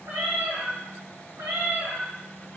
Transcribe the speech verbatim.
(no speech)